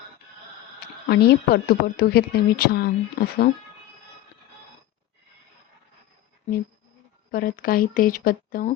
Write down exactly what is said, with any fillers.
आणि परतू परतू घेतले मी छान असं. मी परत काही तेजपत्ता